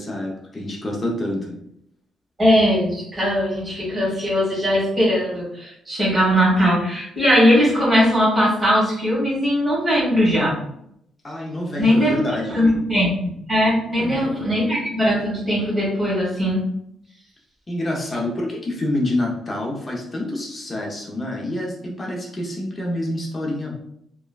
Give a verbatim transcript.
Essa época que a gente gosta tanto. É, fica- a gente fica ansioso já esperando chegar o Natal. E aí eles começam a passar os filmes em novembro já. Ah, em Nem novembro, demora verdade. tanto tempo. É, nem, dem- nem vai demorar tanto tempo depois, assim. Engraçado, por que que filme de Natal faz tanto sucesso, né? E, é- e parece que é sempre a mesma historinha.